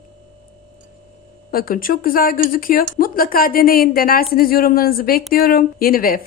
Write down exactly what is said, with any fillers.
Bakın çok güzel gözüküyor. Mutlaka deneyin. Denersiniz, yorumlarınızı bekliyorum. Yeni ve